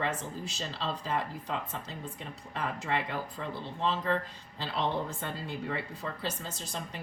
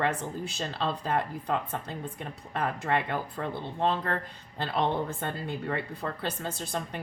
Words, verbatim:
resolution of that. You thought something was going to uh, drag out for a little longer, and all of a sudden, maybe right before Christmas or something,